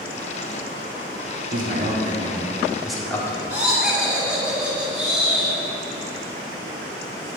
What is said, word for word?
Bismillahirrahmanirrahim.